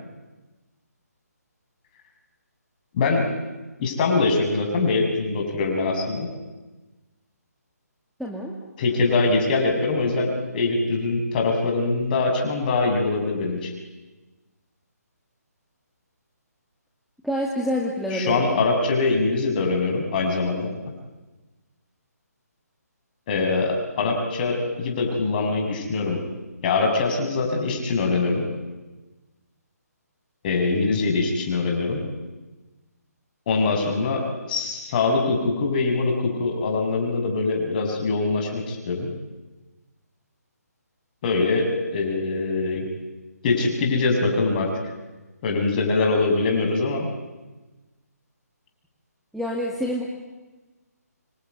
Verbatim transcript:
Ben İstanbul'da yaşıyorum zaten. Beylikdüzü'nde oturuyorum ben aslında. Tamam. Tekirdağ'a git gel yapıyorum. O yüzden Beylikdüzü taraflarında açmam daha iyi olabilir benim için. Gayet güzel bir plan Şu an ama. Arapça ve İngilizce de öğreniyorum aynı zamanda. Ee, Arapçayı da kullanmayı düşünüyorum. Ya Arapça aslında zaten iş için öğreniyorum. Ee, İngilizceyi de iş için öğreniyorum. Ondan sonra sağlık hukuku ve imar hukuku alanlarında da böyle biraz yoğunlaşmak istiyorum. Böyle eee, geçip gideceğiz bakalım artık. Önümüzde neler olur bilemiyoruz ama Yani senin bu